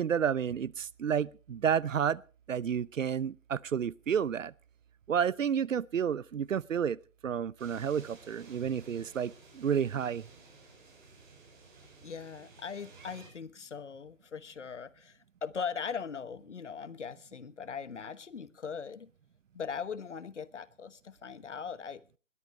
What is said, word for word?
that, I mean, it's like that hot that you can actually feel that. Well, I think you can feel you can feel it from from a helicopter, even if it's like really high. Yeah, I I think so for sure. Uh, But I don't know, you know, I'm guessing, but I imagine you could. But I wouldn't want to get that close to find out. I